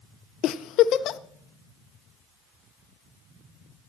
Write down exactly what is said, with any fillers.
(no speech)